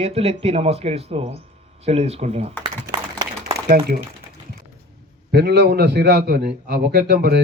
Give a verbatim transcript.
చేతులెత్తి నమస్కరిస్తూ సెలవు తీసుకుంటున్నాను. Thank you. పెన్నులో ఉన్న సిరాతోని ఆ ఒకటి నెంబర్